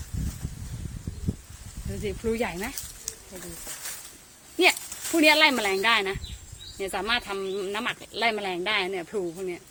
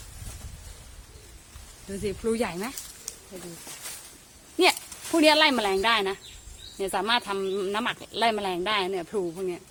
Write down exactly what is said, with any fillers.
ดูสิพลูใหญ่ไหมดูเนี่ยพวกนี้ไล่แมลงได้นะเนี่ยสามารถทำน้ำหมักไล่แมลงได้เนี่ยพลูพวกนี้